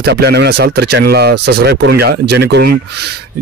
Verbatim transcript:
आपल्या नवीन असाल तर चॅनलला सबस्क्राईब करून घ्या जेणेकरून